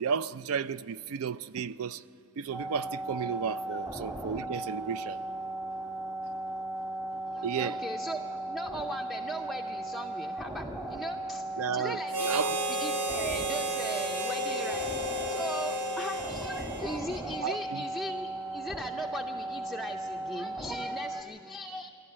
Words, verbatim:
the house is literally going to be filled up today because some people are still coming over for some for weekend celebration. Yeah. Okay, so no Owambe, no wedding somewhere. How about you know? Nah, today like you know, we eat uh, those uh, wedding rice. So uh, is it is it is it is it that nobody will eat rice again till next week?